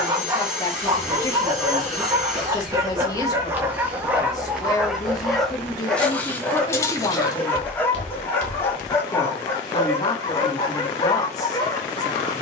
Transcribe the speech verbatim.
Because that's not the traditional belief. Just because he is crooked. I swear Ruby couldn't do anything crooked she wanted to. Good. You're not going to make lots.